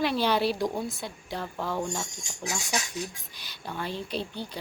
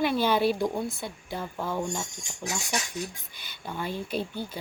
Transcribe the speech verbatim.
Nangyari doon sa Davao, nakita ko lang sa feeds ng aking kaibigan.